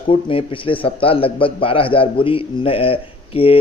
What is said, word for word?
coat में पिछले सप्ताह लगभग बारह हजार बोरी के